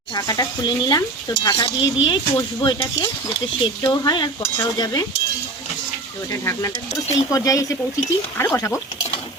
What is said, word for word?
ঢাকাটা খুলে নিলাম। তো ঢাকা দিয়ে দিয়ে কষবো এটাকে, যাতে সেদ্ধও হয় আর কষাও যাবে। তো ওটা ঢাকনাটা তো সেই পর্যায়ে এসে পৌঁছেছি, আরও কষাবো।